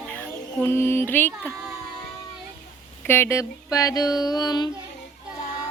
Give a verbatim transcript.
குன்றி கெடுப்பதும்